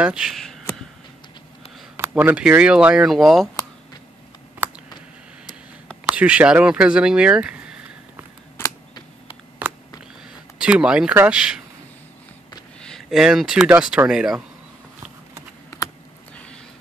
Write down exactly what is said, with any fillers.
match. One Imperial Iron Wall. Two Shadow Imprisoning Mirror. Two Mind Crush. And two Dust Tornado.